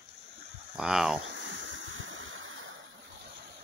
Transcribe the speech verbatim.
Wow.